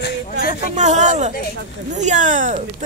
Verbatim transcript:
Siapa mahal? Lu ya